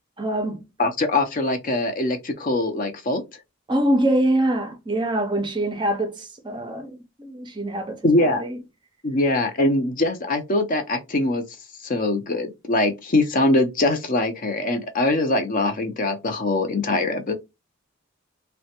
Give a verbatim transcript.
Um After after, like, a electrical, like, fault? Oh, yeah, yeah, yeah, yeah, when she inhabits, uh she inhabits his Yeah. body. Yeah, and just I thought that acting was so good, like, he sounded just like her, and I was just, like, laughing throughout the whole entire epi